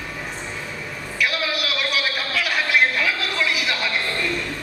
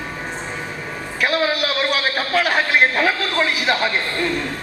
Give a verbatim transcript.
ಕೆಲವರೆಲ್ಲ ಬರುವಾಗ ಚಪ್ಪಾಳೆ ಹಾಕಲಿಕ್ಕೆ ಜನ ಕೂತ್ಕೊಳ್ಳಿಸಿದ ಹಾಗೆ